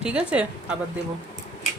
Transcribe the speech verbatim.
ঠিক আছে, আবার দেবো।